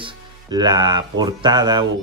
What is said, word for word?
la portada o